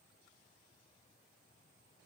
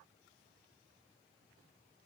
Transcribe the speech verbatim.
(no speech)